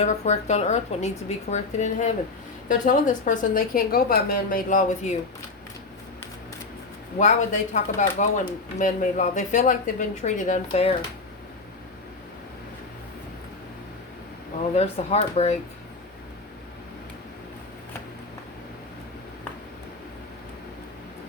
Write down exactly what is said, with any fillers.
Never correct on earth what needs to be corrected in heaven. They're telling this person they can't go by man-made law with you. Why would they talk about going man-made law? They feel like they've been treated unfair. Oh, there's the heartbreak.